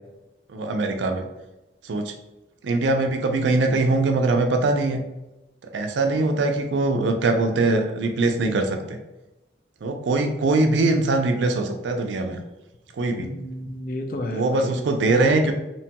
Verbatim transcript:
America में। सोच, India में भी कभी कहीं ना कहीं होंगे मगर हमें पता नहीं है। तो ऐसा नहीं होता है कि को क्या बोलते हैं, रिप्लेस नहीं कर सकते। तो कोई कोई भी इंसान रिप्लेस हो सकता है दुनिया में, कोई भी। हम्म, ये तो है वो बस भाई। उसको दे रहे हैं